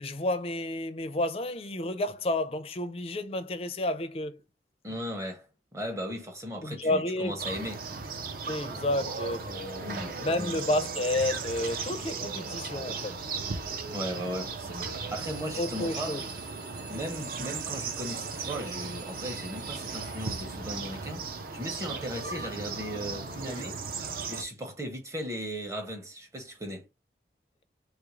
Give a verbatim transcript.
je vois mes mes voisins, ils regardent ça, donc je suis obligé de m'intéresser avec eux. Ouais, ouais. Ouais, bah oui, forcément, après tu tu commences à aimer. Exactement. Mmh. Même le basket, heu, toutes les compétitions, en fait. Ouais, ouais, ouais, forcément. Après moi justement Autre pas, chose. même même quand je connaissais tu vois, je en vrai, j'ai même pas cette influence de football américain. Je me suis intéressé, j'ai regardé, heu, une année et je supportais vite fait les Ravens, je sais pas si tu connais?